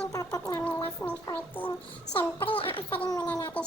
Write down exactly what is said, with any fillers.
tutok namin last May fourteen. Siyempre, aasarin muna natin